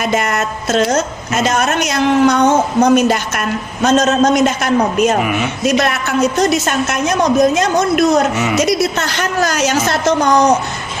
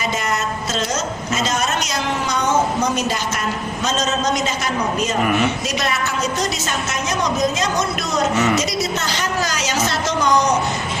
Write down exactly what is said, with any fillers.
ada truk, hmm. ada orang yang mau memindahkan, menurun memindahkan mobil. Hmm. Di belakang itu disangkanya mobilnya mundur, hmm. jadi ditahanlah. Yang hmm. satu mau